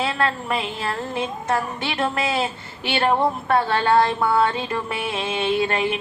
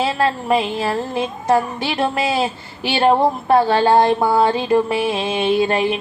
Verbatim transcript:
நன்மை அள்ளித் தந்திடுமே இரவும் பகலாய் மாறிடுமே இறையின்